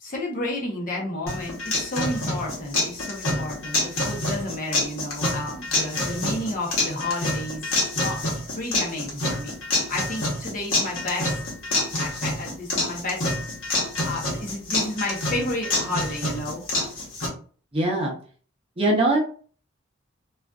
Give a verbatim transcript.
celebrating that moment is so important. It's so important. The food doesn't matter, you know. Um, the, the meaning of the holiday is not really amazing for me. I think today is my best. I, I, this is my best. Uh, this, is, this is my favorite holiday, you know. Yeah. You know,